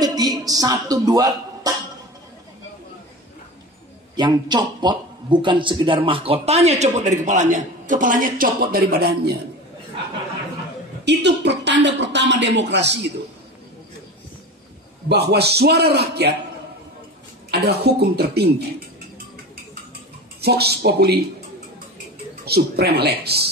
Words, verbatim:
Satu dua tak. Yang copot bukan sekedar mahkotanya copot dari kepalanya, kepalanya copot dari badannya. Itu pertanda pertama demokrasi itu, bahwa suara rakyat adalah hukum tertinggi. Vox populi suprema lex.